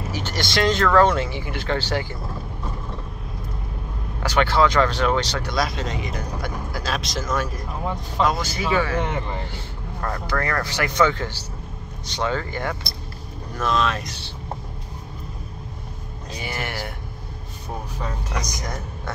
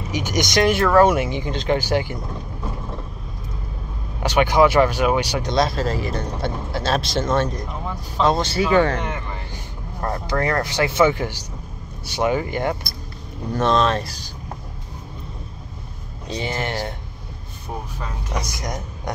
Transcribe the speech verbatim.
You, as soon as you're rolling, you can just go second. That's why car drivers are always so dilapidated and, and, and absent-minded. Oh, oh, what's he going? Alright, bring him up. Stay focused. Slow, yep. Nice. Yeah. Full fantastic. Okay.